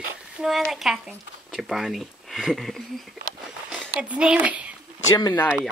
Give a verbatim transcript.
No, I like Catherine. Chobani. That's the name. Gemini.